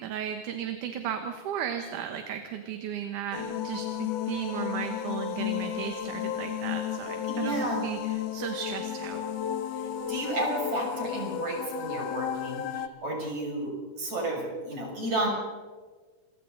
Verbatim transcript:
that I didn't even think about before is that like I could be doing that and just be- being more mindful and getting my day started like that. So I, I don't have to Yeah. be so stressed out. Do you ever factor in breaks when you're working, or do you sort of, you know, eat on